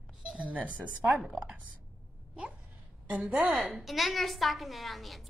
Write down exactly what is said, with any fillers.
And this is fiberglass. Yep. And then... And then they're stocking it on the inside.